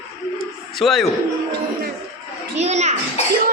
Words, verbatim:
શું આવ્યું?